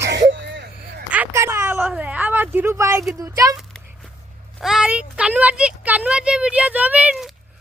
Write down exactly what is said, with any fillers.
આ કડાલો છે આવા ધીરુભાઈ કીધું ચમ આરી કન્વર્ટ કન્વર્ટ વિડિયો જોવીન